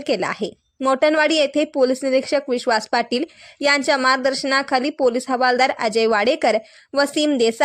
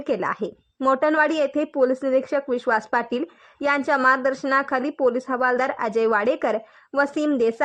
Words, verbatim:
केला आहे। मोटनवाडी येथे पोलीस निरीक्षक विश्वास पाटील यांच्या मार्गदर्शनाखाली पोलीस हवालदार अजय वाडेकर, वसीम देसाई